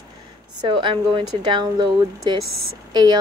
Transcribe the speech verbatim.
So I'm going to download this A L